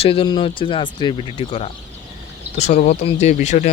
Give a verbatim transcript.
সেই জন্য হচ্ছে যে আজকে এই ভিডিওটি করা। তো সর্বপ্রথম যে বিষয়টি